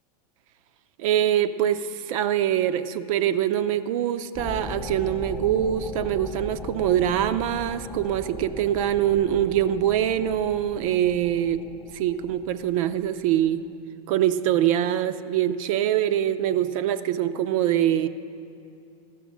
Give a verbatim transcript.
Eh, pues a ver, superhéroes no me gusta, acción no me gusta, me gustan más como dramas, como así que tengan un, un guión bueno, eh, sí, como personajes así, con historias bien chéveres, me gustan las que son como de